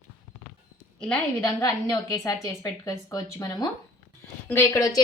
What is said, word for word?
ఇలా ఈ విధంగా అన్నీ ఒకేసారి చేసి పెట్టుకోవచ్చు మనము. ఇంకా ఇక్కడ వచ్చే